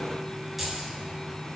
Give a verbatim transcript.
(no speech)